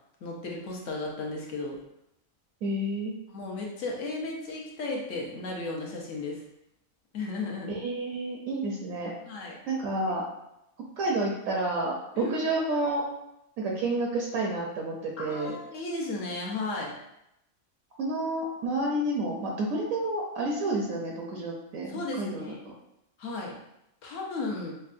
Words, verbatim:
載ってるポスターがあったんですけど、えー、もうめっちゃ、えー、めっちゃ行きたいってなるような写真です。えー、いいですね。はい。なんか、北海道行ったら、牧うん。場も、なんか見学したいなって思ってて、あ、いいですね。はい。この周りにも、まあ、どこにでもありそうですよね、牧場って、そうで北海すね。道だと。はい。多分、